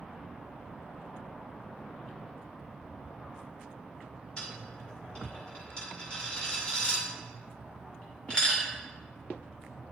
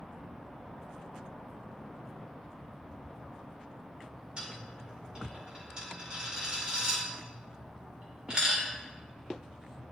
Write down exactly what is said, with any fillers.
(no speech)